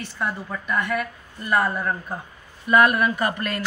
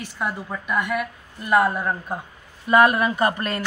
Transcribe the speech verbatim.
इसका दुपट्टा है लाल रंग का, लाल रंग का प्लेन